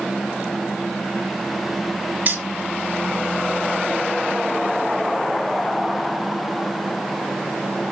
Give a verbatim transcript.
(no speech)